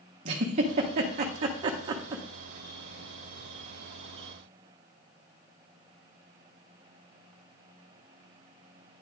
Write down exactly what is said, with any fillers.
(no speech)